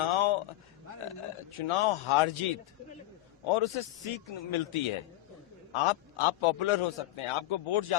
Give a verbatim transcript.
चुनाव चुनाव हार जीत और उसे सीख मिलती है। आप आप पॉपुलर हो सकते हैं, आपको वोट